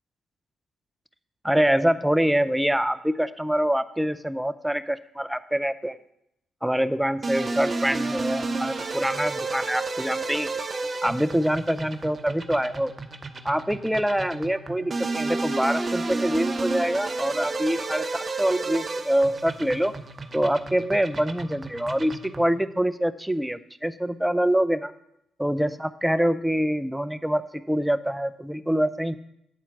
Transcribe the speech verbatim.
अरे ऐसा थोड़ी है भैया, आप भी कस्टमर हो, आपके जैसे बहुत सारे कस्टमर आते रहते हैं हमारे दुकान से। शर्ट पैंट जो है हमारा तो पुराना दुकान है, आप तो जानते ही। आप भी तो जान पहचान के हो तभी तो आए हो। आप ही के लिए लगाया भैया, कोई दिक्कत नहीं। देखो बारह सौ रुपये का जीन्स हो जाएगा, और आप ये साढ़े सात सौ वाली जीन्स शर्ट ले लो तो आपके पे बढ़िया जचेगा, और इसकी क्वालिटी थोड़ी सी अच्छी भी है। अब छः सौ रुपये वाला लोगे ना, तो जैसा आप कह रहे हो कि धोने के बाद सिकुड़ जाता है, तो बिल्कुल वैसा ही